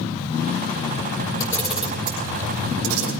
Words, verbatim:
(no speech)